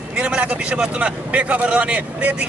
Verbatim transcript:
निर्मलाको विषयवस्तुमा बेखबर रहने र यति